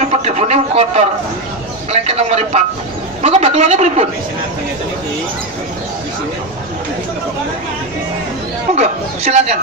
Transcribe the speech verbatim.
pedebune kotor. Lengket nomor empat. Maka batuannya pripun? Monggo silakan.